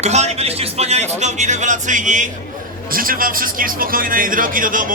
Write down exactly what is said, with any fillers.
Kochani, byliście wspaniali, cudowni, rewelacyjni. Życzę wam wszystkim spokojnej drogi do domu.